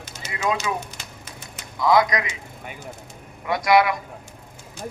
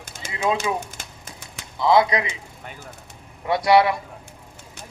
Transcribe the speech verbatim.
ఈరోజు ఆఖరి ప్రచారం